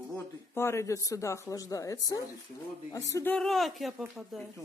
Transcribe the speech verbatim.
Воды. Пар идет сюда, охлаждается, воды, а сюда раки попадают.